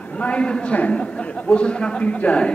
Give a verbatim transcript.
May the tenth was a happy day.